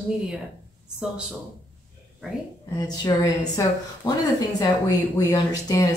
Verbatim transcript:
media, social, right? It sure is. So one of the things that we, we understand is